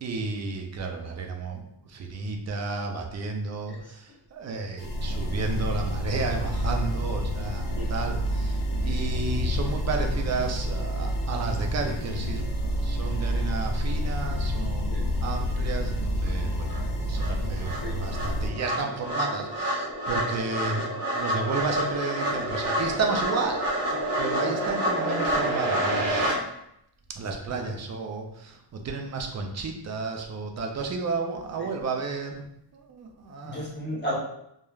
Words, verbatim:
y claro, la arena muy finita, batiendo, eh, subiendo la marea, bajando, o sea, tal. Y son muy parecidas a, a las de Cádiz, que decir, son de arena fina, son amplias, entonces, bueno, se parece bastante. Y ya están formadas, porque los de Huelva siempre dicen, pues aquí estamos igual, pero ahí están como menos formadas las playas, o, o tienen más conchitas, o tal. ¿Tú has ido a, a Huelva a ver? A...